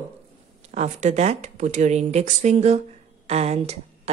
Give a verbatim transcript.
After that, put your index finger and